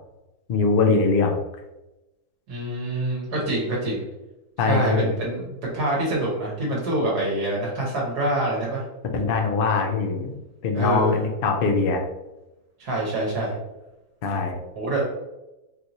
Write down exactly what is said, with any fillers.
มีวูล์ฟเวอรีนในเรื่องอืมก็จริงก็จริงใช่ใช่ใช่เป็นเป็นเป็นภาคที่สนุกนะที่มันสู้กับไอ้อะไรนะคาซันดราอะไรนะปะมันเป็นได้โนวาที่เป็นเอน้องอชาวเปเรียใช่ใช่ใช่ใช่โหแต่